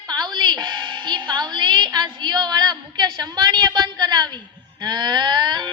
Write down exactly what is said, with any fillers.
પાવલી ઈ પાવલી આ જીઓ વાળા મુકેશ અંબાણીએ બંધ કરાવી. હા